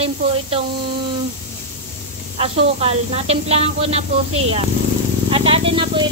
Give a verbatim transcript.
rin po itong asukal. Natimplahan ko na po siya. At atin na po